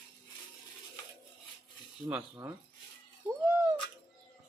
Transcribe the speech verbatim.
কি মাছ মা?